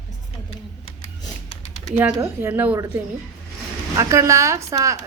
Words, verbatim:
असंच काहीतरी या ग यांना ओरडते मी. अकराला सहा